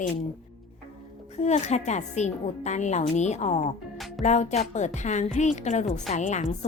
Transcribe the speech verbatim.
เป็นเพื่อขจัดสิ่งอุดตันเหล่านี้ออกเราจะเปิดทางให้กระดูกสันหลัง